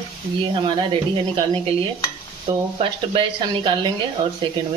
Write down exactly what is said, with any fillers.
ये हमारा रेडी है निकालने के लिए। तो फर्स्ट बैच हम निकाल लेंगे और सेकेंड